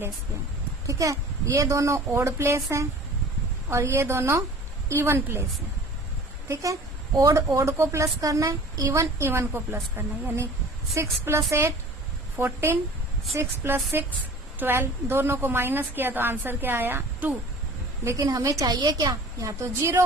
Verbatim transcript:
Place पे, ठीक है। ये दोनों ओड प्लेस हैं और ये दोनों इवन प्लेस हैं, ठीक है। ओड ओड को प्लस करना है, इवन इवन को प्लस करना है, यानी six plus eight fourteen, six plus six twelve, दोनों को माइनस किया तो आंसर क्या आया टू। लेकिन हमें चाहिए क्या, या तो जीरो